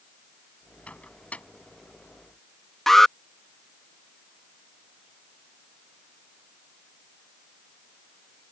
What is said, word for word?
(no speech)